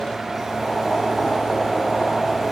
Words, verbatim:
(no speech)